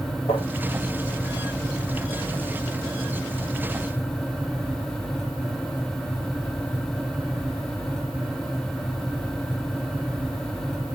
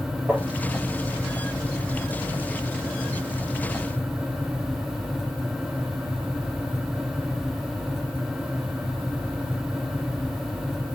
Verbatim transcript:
(no speech)